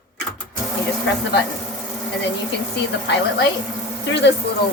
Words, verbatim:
You just press the button, and then you can see the pilot light through this little